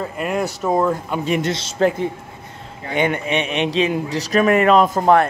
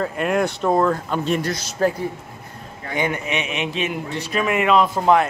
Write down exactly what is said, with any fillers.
in a store, I'm getting disrespected and, and, and getting discriminated on for my